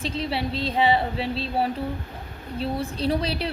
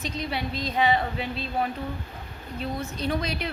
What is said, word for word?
Basically, when we have when we want to use innovative